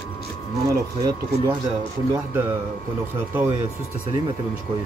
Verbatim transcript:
انما لو خيطت كل واحده كل واحده ولو خيطتها وهي سوسته سليمه تبقى مش كويسه.